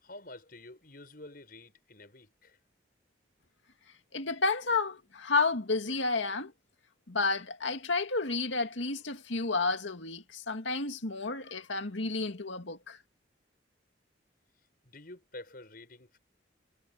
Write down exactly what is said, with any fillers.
How much do you usually read in a week? It depends how how busy I am, but I try to read at least a few hours a week, sometimes more if I'm really into a book. Do you prefer reading